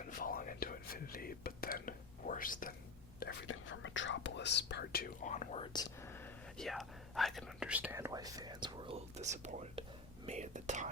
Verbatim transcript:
and falling into infinity, but then worse than everything from Metropolis Part two onwards. Yeah, I can understand why fans were a little disappointed. Me at the time,